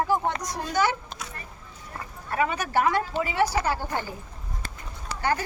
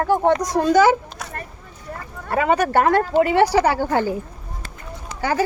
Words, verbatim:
দেখো কত সুন্দর, আর আমাদের গ্রামের পরিবেশটা দেখো খালি। কাদের